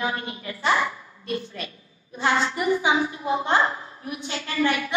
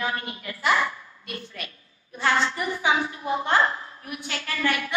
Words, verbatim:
denominators are different. You have still sums to work on. You check and write the